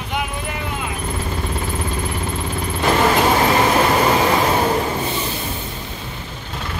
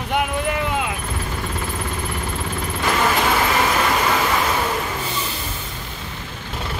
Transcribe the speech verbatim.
आसान हो जाएगा।